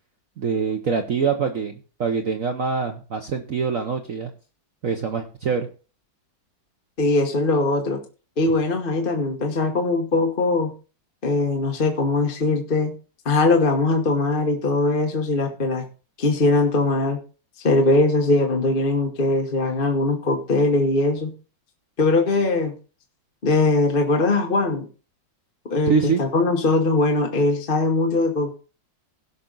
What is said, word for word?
de creativa para que, para que tenga más, más sentido la noche ya, para que sea más chévere. Sí, eso es lo otro. Y bueno, ajá, y también pensar como un poco, eh, no sé, cómo decirte, ajá, lo que vamos a tomar y todo eso, si las pelas quisieran tomar cerveza, si de pronto quieren que se hagan algunos cócteles y eso. Yo creo que, eh, ¿recuerdas a Juan, el Sí, que está sí. con nosotros? Bueno, él sabe mucho de cócteles